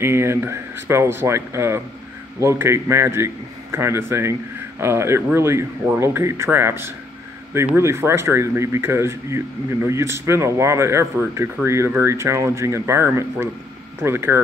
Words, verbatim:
and spells like uh, locate magic kind of thing. Uh, it really, or locate traps, they really frustrated me because you you know you'd spend a lot of effort to create a very challenging environment for the for the character.